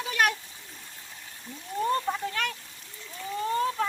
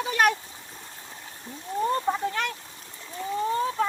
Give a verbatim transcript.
ตัวใหญ่โอ้ปลาตัวใหญ่โอ้ปลา